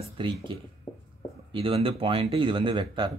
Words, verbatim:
Three K. இது வந்து point, இது வந்து வெக்டார்.